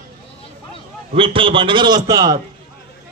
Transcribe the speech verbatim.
Vitthal भांडगर Vastad